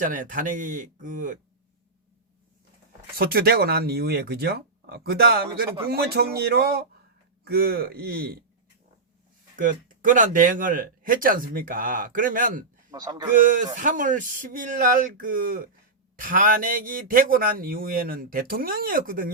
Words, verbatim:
있잖아요. 탄핵이 그 소추되고 난 이후에 그죠? 그 다음에 그는 국무총리로 그 이 그 권한 대행을 했지 않습니까? 그러면 그 삼월 십일 날 그 탄핵이 되고 난 이후에는 대통령이었거든요.